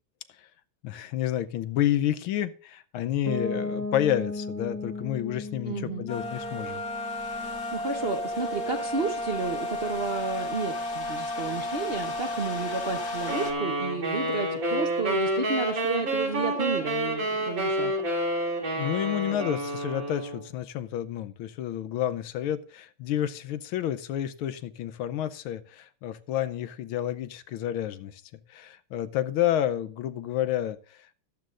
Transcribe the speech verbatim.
Не знаю, какие-нибудь боевики, они, э, появятся, да, только мы уже с ними ничего Мгм. поделать не сможем. Ну хорошо, смотри, как слушателю, у которого нет критического мышления, как ему не попасть в ловушку и выбрать то, что действительно расширяет его взгляд на мир, а не разрушает? Ну, ему не надо сосредотачиваться на чем-то одном. То есть вот этот вот главный совет- диверсифицировать свои источники информации, э, в плане их идеологической заряженности. Э, тогда, грубо говоря